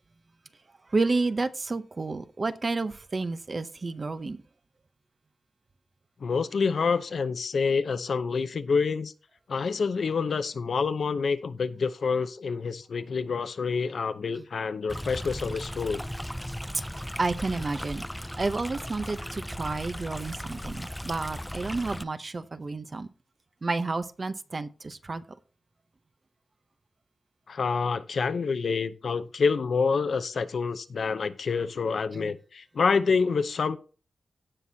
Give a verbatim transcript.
Really, that's so cool. What kind of things is he growing? Mostly herbs and say uh, some leafy greens. Uh, he says even the small amount make a big difference in his weekly grocery uh, bill and the freshness of his food. I can imagine. I've always wanted to try growing something, but I don't have much of a green thumb. My houseplants tend to struggle. Uh, can relate. I'll kill more uh, seconds than I care to admit. But I think with some